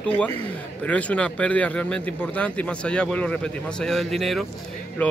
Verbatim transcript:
actúa, pero es una pérdida realmente importante y más allá, vuelvo a repetir, más allá del dinero, lo